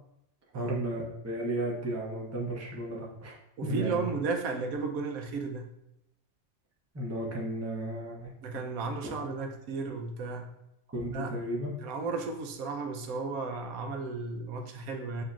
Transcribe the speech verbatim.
حوار ريال يأدي على قدام برشلونة ده وفي اللي هو يعني. المدافع اللي جاب الجون الاخير ده، اللي هو كان آه، ده كان عنده شعر ده كتير وبتاع. كنت لا تقريبا. كان اول مره اشوفه الصراحه، بس هو عمل ماتش حلو يعني.